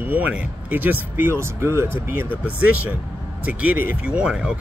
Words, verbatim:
want it. It just feels good to be in the position to get it if you want it, okay?